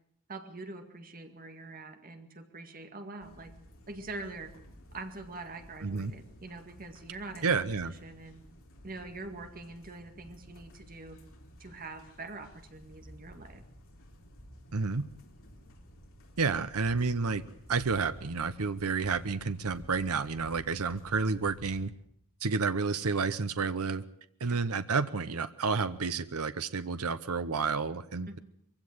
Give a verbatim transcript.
help you to appreciate where you're at and to appreciate, "Oh, wow," like like you said earlier, "I'm so glad I Mhm. graduated," you know, because you're not in that Yeah, yeah. position and, you know, you're working and doing the things you need to do to have better opportunities in your life. Mhm. Yeah, and I mean, like, I feel happy, you know, I feel very happy and content right now, you know, like I said, I'm currently working to get that real estate license where I live, and then at that point, you know, I'll have basically like a stable job for a while, and Mhm.